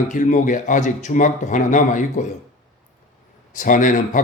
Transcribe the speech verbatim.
길목에 아직 주막도 하나 남아 있고요. 산에는